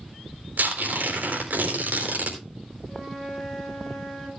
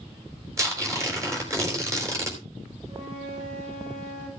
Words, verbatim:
(no speech)